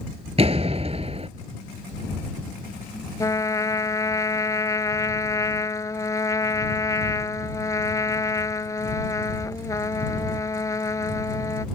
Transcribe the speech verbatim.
(no speech)